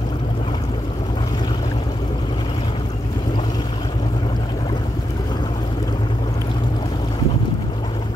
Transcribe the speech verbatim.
(no speech)